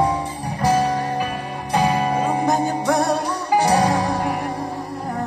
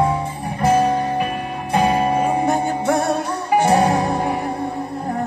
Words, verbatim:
(no speech)